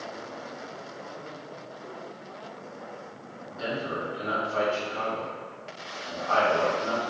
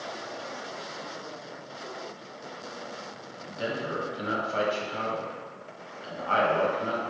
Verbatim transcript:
Denver cannot fight Chicago, and Iowa cannot